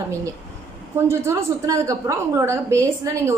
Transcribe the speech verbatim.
கொஞ்சம் தூரம் சுத்தினதுக்கு அப்புறம் உங்களோட பேஸ்ல நீங்க